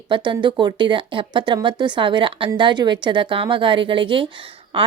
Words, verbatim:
ಇಪ್ಪತ್ತೊಂದು ಕೋಟಿ ಎಪ್ಪತ್ತೊಂಬತ್ತು ಸಾವಿರ ಅಂದಾಜು ವೆಚ್ಚದ ಕಾಮಗಾರಿಗಳಿಗೆ